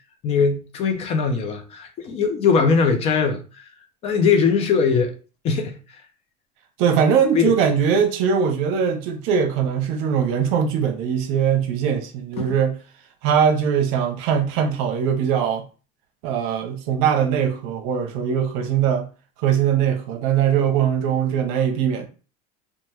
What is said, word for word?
那个终于看到你了，又又把面罩给摘了，那你这个人设也对，反正就感觉，其实我觉得，就这也可能是这种原创剧本的一些局限性，就是他就是想探探讨一个比较呃宏大的内核，或者说一个核心的核心的内核，但在这个过程中，这个难以避免。